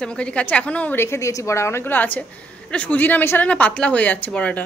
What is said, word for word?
মুখার্জি খাচ্ছে, এখনো রেখে দিয়েছি বড়া, অনেকগুলো আছে। এটা সুজি না মেশালে না পাতলা হয়ে যাচ্ছে বড়াটা।